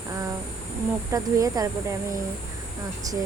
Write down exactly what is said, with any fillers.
মুখটা ধুয়ে তারপরে আমি হচ্ছে